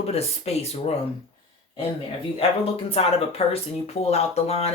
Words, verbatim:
bit of space, room in there. If you ever look inside of a purse and you pull out the line